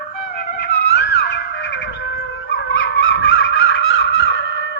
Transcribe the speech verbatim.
(no speech)